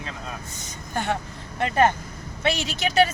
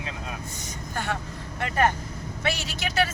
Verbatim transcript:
കേട്ടാ. അപ്പൊ ഇരിക്കട്ടെ.